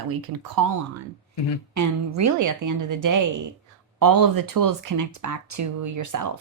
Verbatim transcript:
that we can call on. Mm-hmm. And really, at the end of the day, all of the tools connect back to yourself.